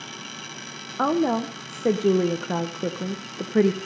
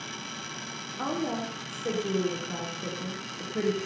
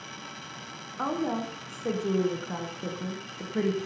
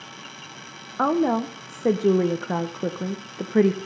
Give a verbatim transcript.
"Oh, no," said Julia Cloud quickly, the pretty